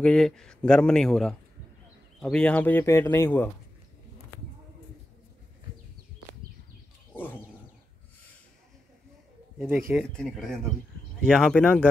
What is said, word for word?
ये गर्म नहीं हो रहा। अभी यहाँ पे ये पेंट नहीं हुआ। ये देखिए यहाँ पे ना